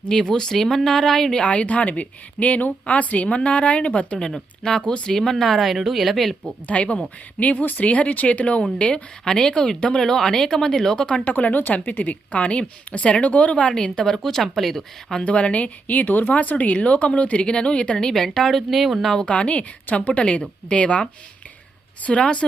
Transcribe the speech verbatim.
నీవు శ్రీమన్నారాయణుడి ఆయుధానివి, నేను ఆ శ్రీమన్నారాయణుని భక్తుడను. నాకు శ్రీమన్నారాయణుడు ఇలవేల్పు దైవము. నీవు శ్రీహరి చేతిలో ఉండే అనేక యుద్ధములలో అనేక మంది లోకకంటకులను చంపితివి, కానీ శరణుగోరు వారిని ఇంతవరకు చంపలేదు. అందువలనే ఈ దూర్వాసుడు ఇల్లోకములు తిరిగినను ఇతనిని వెంటాడుతూనే ఉన్నావు, కానీ చంపుటలేదు. దేవా, సురాసు